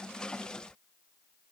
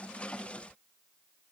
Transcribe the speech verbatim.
(no speech)